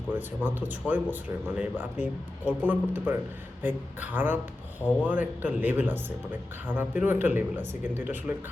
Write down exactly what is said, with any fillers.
করেছে মাত্র ছয় বছরের। মানে আপনি কল্পনা করতে পারেন ভাই, খারাপ হওয়ার একটা লেভেল আছে, মানে খারাপেরও একটা লেভেল আছে, কিন্তু এটা আসলে